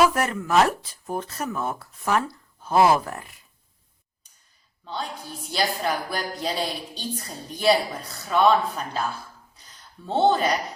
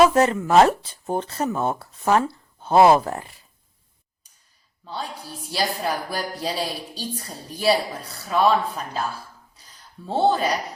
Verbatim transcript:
Havermout word gemaak van haver. Maatjies, juffrou, hoop julle het iets geleer oor graan vandag. Môre